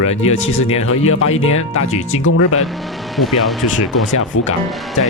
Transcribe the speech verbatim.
人一二七四年和一二八一年大举进攻日本，目标就是攻下福冈。在